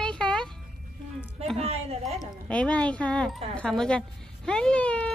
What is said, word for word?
ไหมคะบ๊ายบายเลยได้หรอบ๊ายบายค่ะขำมือกันฮัลโหล